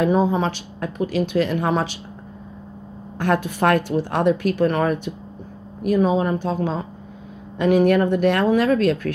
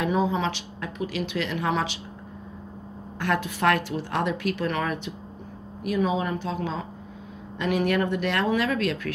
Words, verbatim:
I know how much I put into it and how much I had to fight with other people in order to, you know what I'm talking about. And in the end of the day, I will never be appreciated.